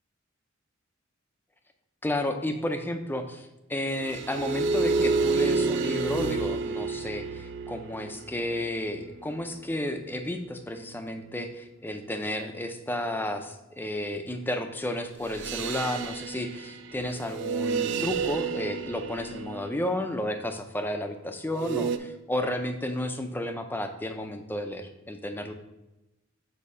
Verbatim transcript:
Claro, y por ejemplo, eh, al momento de que tú lees un libro, digo, no sé cómo es que, cómo es que evitas precisamente el tener estas eh, interrupciones por el celular. No sé si tienes algún truco, eh, lo pones en modo avión, lo dejas afuera de la habitación o, o realmente no es un problema para ti al momento de leer, el tenerlo.